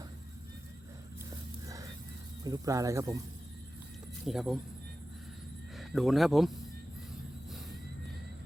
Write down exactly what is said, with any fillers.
ไม่รู้ปลาอะไรครับผมนี่ครับผมโดนนะครับผม